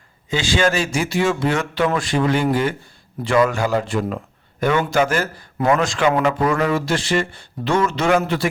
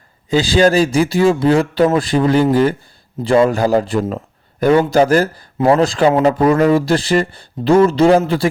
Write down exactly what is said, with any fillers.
এশিয়ার এই দ্বিতীয় বৃহত্তম শিবলিঙ্গে জল ঢালার জন্য এবং তাদের মনস্কামনা পূরণের উদ্দেশ্যে দূর দূরান্ত থেকে